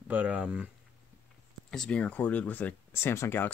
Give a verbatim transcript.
but um, it's being recorded with a Samsung Galaxy